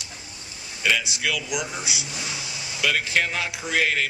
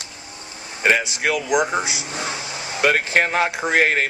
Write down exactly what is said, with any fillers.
It has skilled workers, but it cannot create a